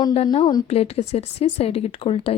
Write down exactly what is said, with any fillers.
ರೌಂಡನ್ನು ಒಂದು ಪ್ಲೇಟ್ಗೆ ಸೇರಿಸಿ ಸೈಡ್ಗೆ ಇಟ್ಕೊಳ್ತಾ